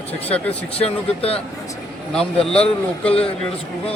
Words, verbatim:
ಶಿಕ್ಷಕ ಶಿಕ್ಷಣ ನಮ್ದೆಲ್ಲರೂ ಲೋಕಲ್ ಲೀಡರ್ಸ್ಗಳು